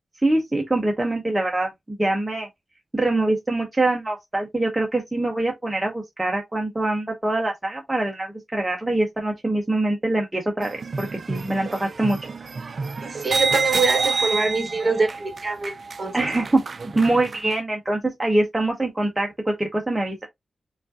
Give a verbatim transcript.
Sí, sí, completamente, y la verdad, ya me removiste mucha nostalgia. Yo creo que sí me voy a poner a buscar a cuánto anda toda la saga para de una vez descargarla y esta noche mismamente la empiezo otra vez, porque sí, me la antojaste mucho. Sí, yo también voy a desempolvar mis libros definitivamente, entonces. Muy bien, entonces ahí estamos en contacto, cualquier cosa me avisa.